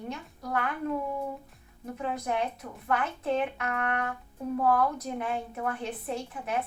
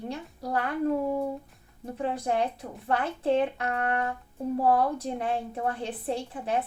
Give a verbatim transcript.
lá no, no projeto vai ter a, o molde, né? Então, a receita dessa